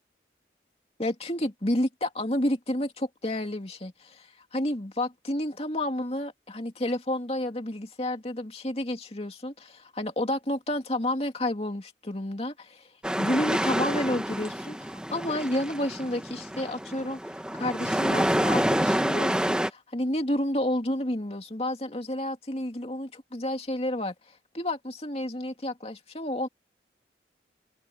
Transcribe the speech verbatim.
Ya, çünkü birlikte anı biriktirmek çok değerli bir şey. Hani, vaktinin tamamını, hani, telefonda ya da bilgisayarda ya da bir şeyde geçiriyorsun. Hani, odak noktan tamamen kaybolmuş durumda. Gününü tamamen öldürüyorsun ama yanı başındaki, işte, atıyorum, kardeşine de abisine de soramazsın. Hani, ne durumda olduğunu bilmiyorsun. Bazen özel hayatıyla ilgili onun çok güzel şeyleri var. Bir bakmışsın mezuniyeti yaklaşmış ama o